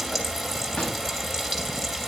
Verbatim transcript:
(no speech)